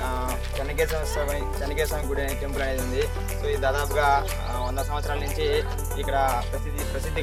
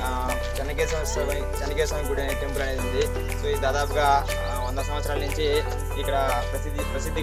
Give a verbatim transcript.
చెన్నకేశవ స్వామి చెన్నకేశవ స్వామి గుడి అనే టెంపుల్ అనేది ఉంది. సో ఇది దాదాపుగా వంద సంవత్సరాల నుంచి ఇక్కడ ప్రసిద్ధి ప్రసిద్ధి